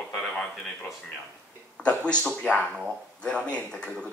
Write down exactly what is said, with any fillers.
portare avanti nei prossimi anni. Da questo piano veramente credo che